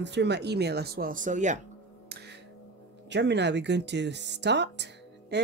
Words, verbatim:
through my email as well. So yeah, Gemini, we're going to start